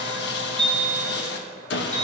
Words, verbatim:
(no speech)